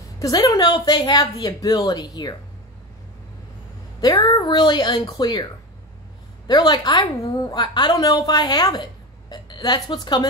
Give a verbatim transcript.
Because they don't know if they have the ability here. They're really unclear. They're like, I, I don't know if I have it. That's what's coming